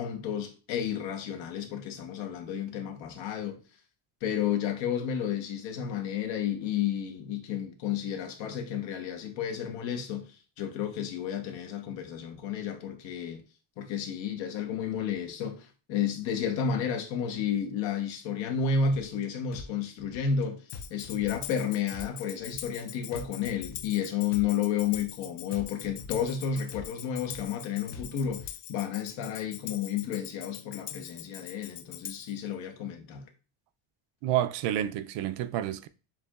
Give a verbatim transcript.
tontos e irracionales porque estamos hablando de un tema pasado, pero ya que vos me lo decís de esa manera y, y, y que consideras, parce, que en realidad sí puede ser molesto, yo creo que sí voy a tener esa conversación con ella porque, porque sí, ya es algo muy molesto. Es, de cierta manera es como si la historia nueva que estuviésemos construyendo estuviera permeada por esa historia antigua con él, y eso no lo veo muy cómodo porque todos estos recuerdos nuevos que vamos a tener en un futuro van a estar ahí como muy influenciados por la presencia de él. Entonces sí se lo voy a comentar. No, excelente, excelente, parce. Es que